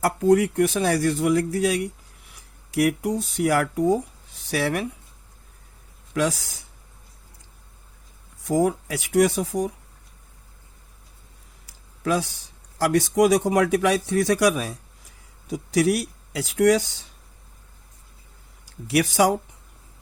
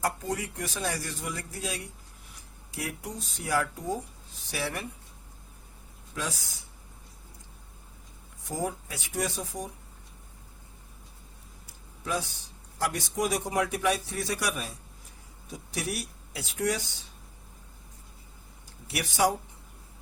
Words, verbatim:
अब पूरी equation as usual लिख दी जाएगी, के to C R two O seven plus four H two S O four plus, अब इसको देखो मल्टीप्लाई थ्री से कर रहे हैं तो three H two S gives out